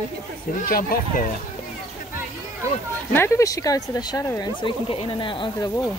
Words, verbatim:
Did he jump off there? Maybe we should go to the shadow room so we can get in and out over the wall.